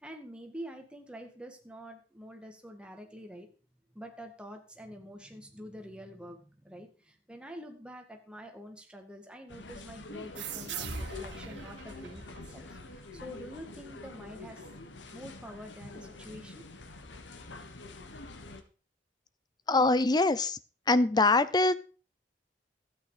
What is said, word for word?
And maybe I think life does not mold us so directly, right? But our thoughts and emotions do the real work, right? When I look back at my own struggles, I notice my growth is come from reflection, not the pain itself. So, do you think the mind has more power than the situation? Uh, yes, and that is